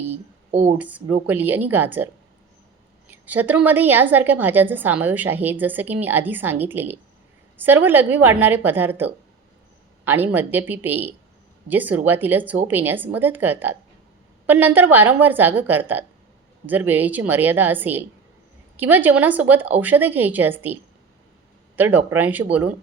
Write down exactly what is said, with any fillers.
Oats, broccoli आणि गाजर. शत्रूमध्ये यासारख्या भाज्यांचा समावेश आहे जसं की मी आधी सांगितलेले. सर्व लघवी वाढणारे पदार्थ आणि मद्यपी पेये जे सुरुवातीला झोप येण्यास मदत करतात पण नंतर वारंवार जागं करतात. जर वेळेची मर्यादा असेल किंवा जेवणासोबत औषधे घ्यायची असतील तर डॉक्टरांशी बोलून